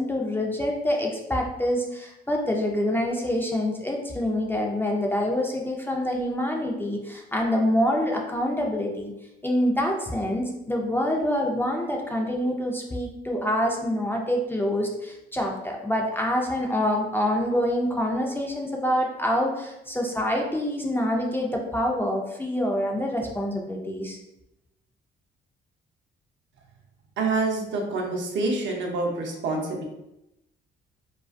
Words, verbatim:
to reject the expects, but the recognitions it's limited when the diversity from the humanity and the moral accountability. In that sense, the World War One that continue to speak to us not a closed chapter, but as an on- ongoing conversations about how societies navigate the power, fear, and the responsibilities. As the conversation about responsibility